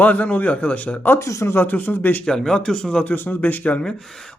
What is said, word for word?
Bazen oluyor arkadaşlar. Atıyorsunuz atıyorsunuz beş gelmiyor. Atıyorsunuz atıyorsunuz beş gelmiyor.